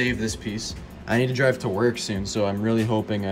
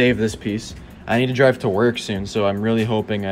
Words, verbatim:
save this piece. I need to drive to work soon, so I'm really hoping I